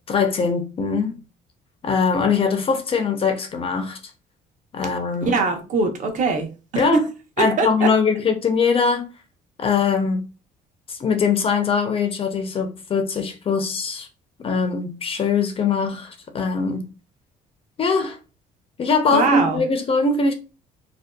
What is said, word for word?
dreizehnten Ähm, und ich hatte fünfzehn und sechs gemacht. Ähm, Ja, gut, okay. ja, einfach neu gekriegt in jeder. Ähm, mit dem Science Outreach hatte ich so vierzig plus ähm, Shows gemacht. Ähm, ja, ich habe auch Wow. Medaille getragen, finde ich